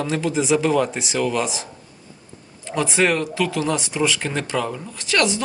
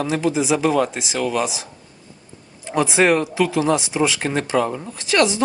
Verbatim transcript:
не буде забиватися у вас. Оце тут у нас трошки неправильно. Хоча,